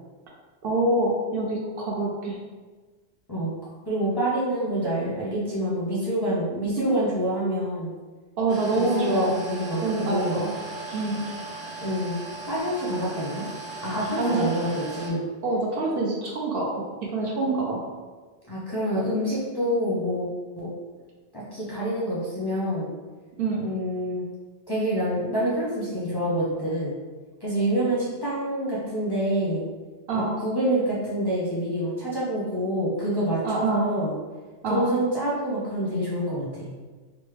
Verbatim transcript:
어, 여기 가볼게. 어, 그리고 파리는 뭐 알, 알겠지만 뭐 미술관, 미술관 좋아하면 어, 나 너무 좋아. 미술관 되게 너무 많고, 좋아. 응. 그, 파리 혹시 가봤다냐? 아, 프랑스 아니, 가본 거지. 어, 나 프랑스 이제 처음 가봐. 이번에 처음 가봐. 아, 그러면 음식도 뭐, 딱히 가리는 거 없으면, 응. 음, 되게 난, 나는 프랑스 음식 되게 좋아하거든. 그래서 유명한 식당 같은데, 막 아, 구글맵 같은데 이제 미리 막 찾아보고, 그거 아, 아, 맞춰서 아. 동선 짜고 막 그러면 되게 좋을 것 같아.